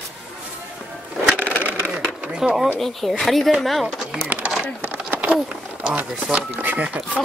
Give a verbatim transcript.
Right there aren't in here. How do you get them out? Here. Oh. Oh, they're salty crap.